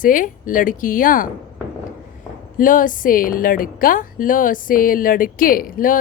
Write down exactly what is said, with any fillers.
से लड़कियाँ, ल से लड़का, ल से लड़के, ल